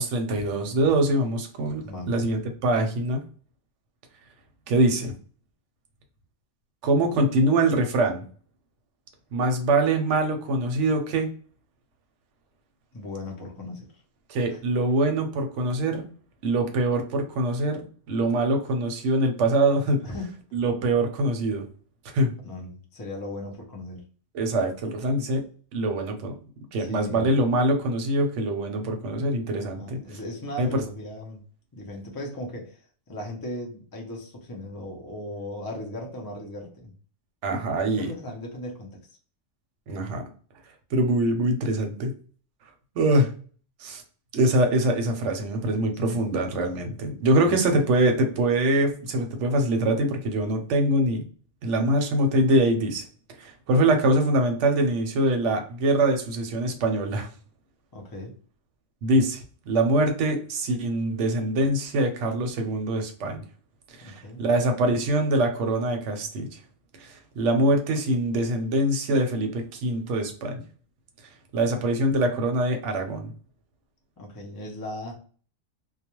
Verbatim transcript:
treinta y dos de doce. Vamos con Va. la siguiente página que dice, ¿cómo continúa el refrán? Más vale malo conocido que, Bueno por conocer. que lo bueno por conocer, lo peor por conocer, lo malo conocido en el pasado, lo peor conocido. No, sería lo bueno por conocer. Exacto, el refrán dice lo bueno por, que Sí, más vale lo malo conocido que lo bueno por conocer. ajá, Interesante. es, es una Ahí por- filosofía diferente. Pues como que la gente hay dos opciones, o, o arriesgarte o no arriesgarte. Ajá, Yo creo que y, también depende del contexto. ajá, pero muy, muy interesante. Ah, esa, esa, esa frase me parece muy profunda realmente. Yo creo que esta te puede, te puede, se te puede facilitar a ti porque yo no tengo ni la más remota idea y dice, ¿cuál fue la causa fundamental del inicio de la Guerra de Sucesión Española? Ok. Dice, la muerte sin descendencia de Carlos segundo de España, Ok. la desaparición de la corona de Castilla, la muerte sin descendencia de Felipe quinto de España, la desaparición de la corona de Aragón. Ok. Es la